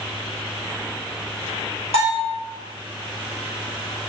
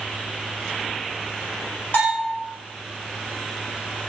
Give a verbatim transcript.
(no speech)